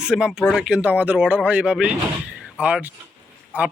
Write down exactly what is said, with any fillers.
Maximum product কিন্তু আমাদের order হয় এভাবেই। আর